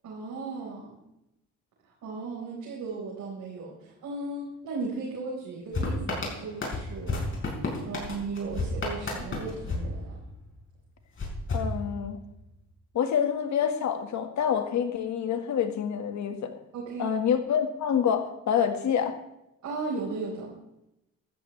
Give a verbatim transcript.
哦。哦，那这个我倒没有。嗯，那你可以给我举一个例子吗？就是，嗯，你有写过什么类型的文啊？嗯，我写的可能比较小众，但我可以给你一个特别经典的例子。OK。嗯，你有没有看过《老友记》啊？啊，有的有的。